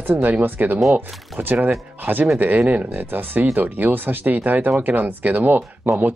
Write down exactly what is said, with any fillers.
つになりますけども、こちらね、初めて エーエヌエー のね、ザ・スイートを利用させていただいたわけなんですけども、まあも